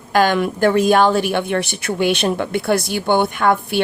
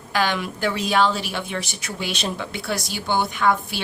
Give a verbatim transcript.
um, the reality of your situation, but because you both have fear